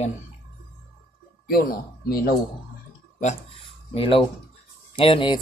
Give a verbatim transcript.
yun oh, may low ba, may low ngayon eh